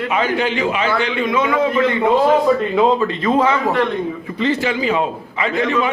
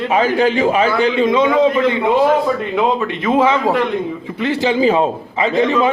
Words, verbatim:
I'll tell you, I'll tell you. No, nobody, nobody, nobody. You have one. You please tell me how. I'll tell you one.